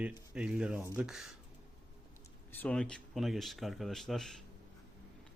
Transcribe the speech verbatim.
elli lira aldık. Bir sonraki kupona geçtik arkadaşlar.